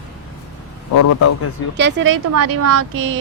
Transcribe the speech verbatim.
और बताओ कैसी हो? कैसी रही तुम्हारी वहाँ की